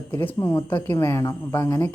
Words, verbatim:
ഇത്തിരി സ്മൂത്തൊക്കെ വേണം. അപ്പോൾ അങ്ങനെ